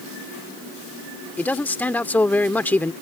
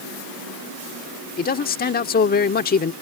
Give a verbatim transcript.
He doesn't stand out so very much even